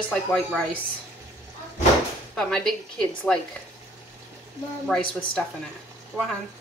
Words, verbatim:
just like white rice. But my big kids like Mom. rice with stuff in it. Go on.